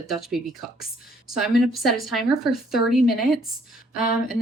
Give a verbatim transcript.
Dutch Baby cooks. So I'm going to set a timer for thirty minutes um, and